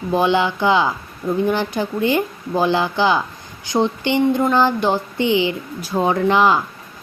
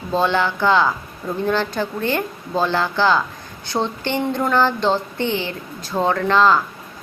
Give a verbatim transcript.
বলাকা, রবীন্দ্রনাথ ঠাকুরের বলাকা। সত্যেন্দ্রনাথ দত্তের ঝর্ণা,